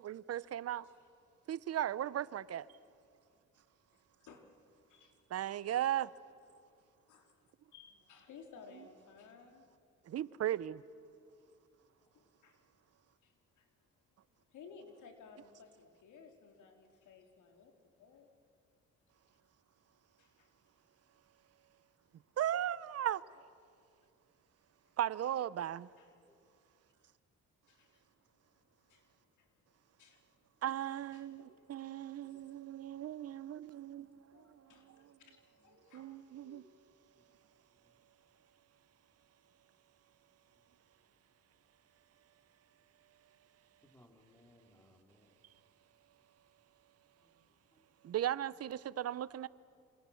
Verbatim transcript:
When you first came out? P T R, where the birthmark at? Thank you. He's so damn fine. He pretty. He need to take all the fucking piercings out his face. Like, what the fuck? Cordoba. Um, do y'all not see the shit that I'm looking at?